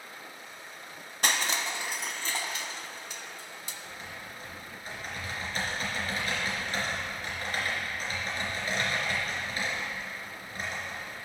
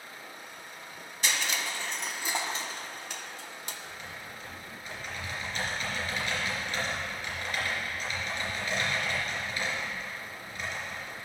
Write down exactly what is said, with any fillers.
(no speech)